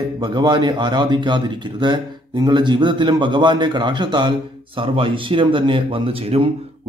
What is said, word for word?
ഭഗവാനെ ആരാധിക്കാതിരിക്കരുത്. നിങ്ങളുടെ ജീവിതത്തിലും ഭഗവാന്റെ കടാക്ഷത്താൽ സർവ്വ ഐശ്വര്യം തന്നെ വന്നു ചേരും.